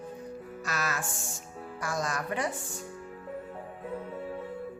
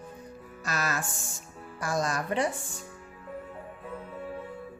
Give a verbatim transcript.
as palavras